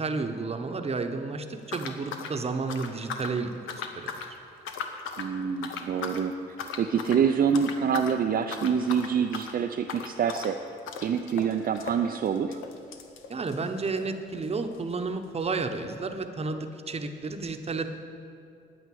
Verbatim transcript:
dijital uygulamalar yaygınlaştıkça bu grupta zamanla dijitale ilgi gösteriyor. Hmm, doğru. Peki televizyon kanalları yaşlı izleyiciyi dijitale çekmek isterse en etkili yöntem hangisi olur? Yani bence en etkili yol kullanımı kolay arayüzler ve tanıdık içerikleri dijitale